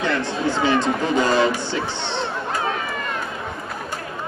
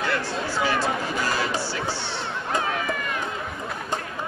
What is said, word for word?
And he's going to Bulldog six.